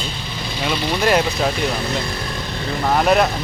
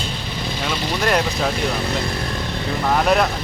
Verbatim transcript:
ഞങ്ങൾ മൂന്നര ആയപ്പോൾ സ്റ്റാർട്ട് ചെയ്തതാണല്ലേ. ഒരു നാലര